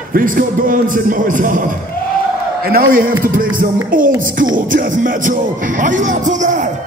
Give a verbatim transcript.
Wie komt door zit mooi samen. And now you have to play some old school death metal. Are you up for that?